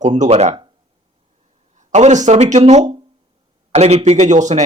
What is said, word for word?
കൊണ്ടുവരാൻ അവർ ശ്രമിക്കുന്നു, അല്ലെങ്കിൽ പി കെ ജോസിനെ